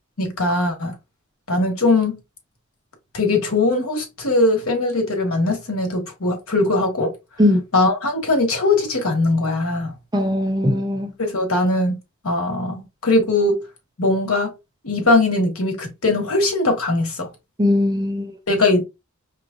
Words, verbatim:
그러니까 나는 좀 되게 좋은 호스트 패밀리들을 만났음에도 불구- 불구하고 음, 마음 한켠이 채워지지가 않는 거야. 어, 그래서 나는 어 그리고 뭔가 이방인의 느낌이 그때는 훨씬 더 강했어. 음, 내가